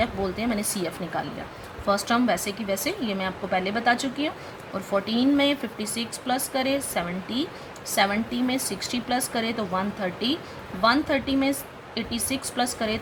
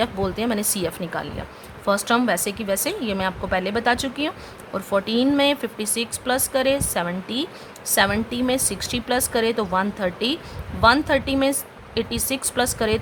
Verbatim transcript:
F बोलते हैं, मैंने सी एफ निकाल लिया। फर्स्ट टर्म वैसे कि वैसे ये मैं आपको पहले बता चुकी हूँ। और फोर्टीन में फिफ्टी सिक्स प्लस करे सेवेंटी, सेवेंटी में सिक्सटी प्लस करे तो वन थर्टी, वन थर्टी में एटी सिक्स प्लस करे